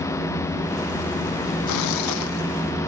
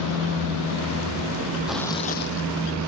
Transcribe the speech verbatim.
(no speech)